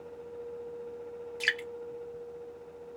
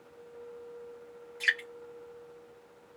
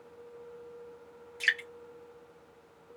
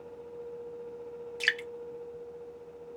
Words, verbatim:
(no speech)